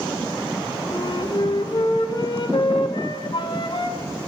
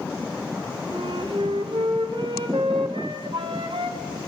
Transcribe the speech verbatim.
(no speech)